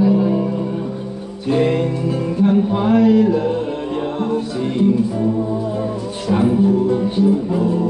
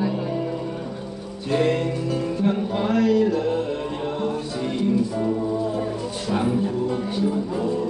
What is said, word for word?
健康快乐又幸福，相处不